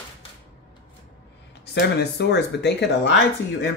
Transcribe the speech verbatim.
Seven of Swords, but they could have lied to you in